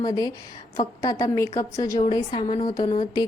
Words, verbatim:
मध्ये फक्त आता मेकअपचं जेवढे सामान होतं ना ते